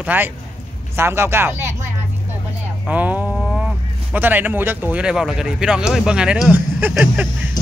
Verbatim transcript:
สุดท้ายสามเก้าเก้าแรกไม่หาสิบโตมาแล้วอ๋อมาท่านไหนน้ำหมูจักตัวอยู่ได้เบาเลยก็ดีพี่น้องเอ้ยเบิ่งหาได้เด้อ